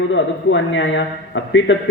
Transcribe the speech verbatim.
ಅದಕ್ಕೂ ಅನ್ಯಾಯ, ಅಪ್ಪಿತಪ್ಪಿ